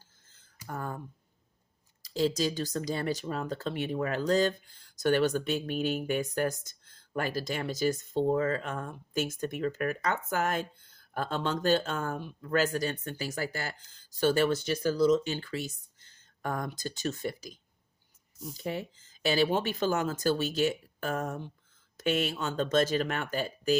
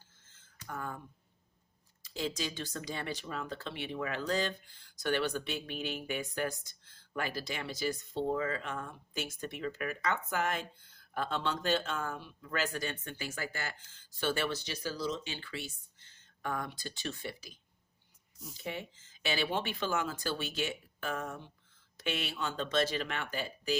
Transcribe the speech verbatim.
Um, it did do some damage around the community where I live. So there was a big meeting. They assessed like the damages for um, things to be repaired outside uh, among the um, residents and things like that. So there was just a little increase um, to two hundred fifty dollars. Okay. And it won't be for long until we get um, paying on the budget amount that they